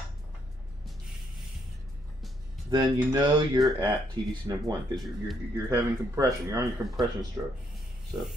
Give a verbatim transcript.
then you know you're at T D C number one because you're, you're, you're having compression. You're on your compression stroke. So